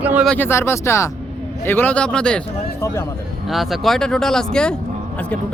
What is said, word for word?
ওই পাশে চার পাঁচটা, এগুলোও তো আপনাদের? সবই আমাদের। আচ্ছা, কয়টা টোটাল আজকে? আজকে